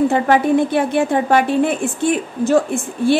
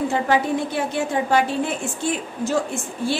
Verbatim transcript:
third party ने क्या किया, थर्ड पार्टी ने इसकी जो इस ये